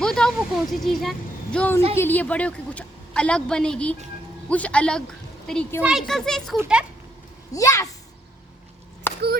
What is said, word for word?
बताओ वो कौन सी चीज़ है जो उनके लिए बड़े होकर कुछ अलग बनेगी, कुछ अलग तरीके। साइकिल से स्कूटर। Yes, scooter